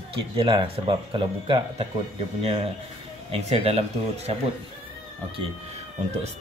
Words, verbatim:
sikit je lah, sebab kalau buka takut dia punya engsel dalam tu tercabut. Okey, untuk